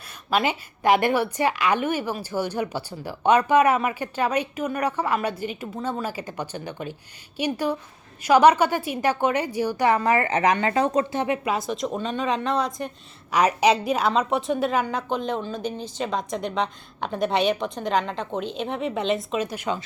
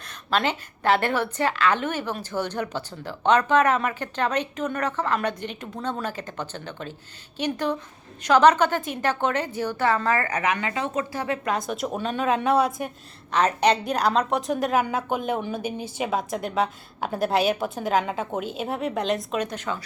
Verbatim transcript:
মানে তাদের হচ্ছে আলু এবং ঝোল ঝোল পছন্দ। অর্পা আর আমার ক্ষেত্রে আবার একটু অন্যরকম, আমরা দুজন একটু ভুনা ভুনা খেতে পছন্দ করি। কিন্তু সবার কথা চিন্তা করে, যেহেতু আমার রান্নাটাও করতে হবে প্লাস হচ্ছে অন্যান্য রান্নাও আছে, আর একদিন আমার পছন্দের রান্না করলে অন্য দিন নিশ্চয়ই বাচ্চাদের বা আপনাদের ভাইয়ের পছন্দের রান্নাটা করি, এভাবে ব্যালেন্স করে তো সংসার